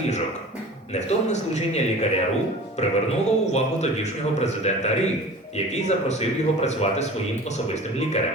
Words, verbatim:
ліжок. Невтомне служіння лікаря-ру привернуло увагу тодішнього президента Рі, який запросив його працювати своїм особистим лікарем.